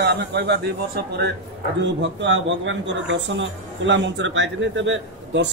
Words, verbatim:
आम कहवा दुई वर्ष पर जो भक्त भगवान दर्शन खुला मंच पाई तेज